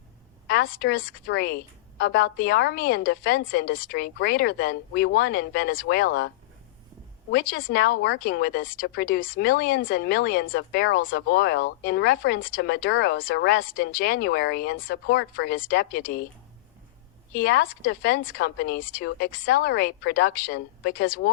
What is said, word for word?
Asterisk three. About the army and defense industry greater than we won in Venezuela, which is now working with us to produce millions and millions of barrels of oil, in reference to Maduro's arrest in January and support for his deputy. He asked defense companies to accelerate production because war